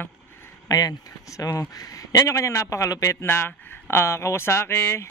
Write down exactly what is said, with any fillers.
Ayan. So, yan yung kanyang napakalupit na uh, Kawasaki